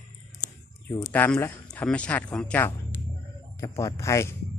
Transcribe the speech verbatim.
อยู่ตามธรรมชาติของเจ้าจะปลอดภัย